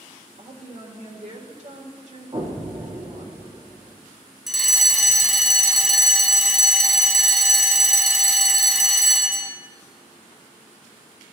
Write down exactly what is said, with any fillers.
I'll do it on hand here. John,